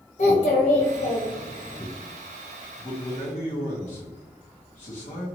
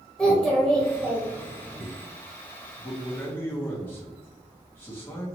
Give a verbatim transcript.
The dirty thing. Whenever you're in society,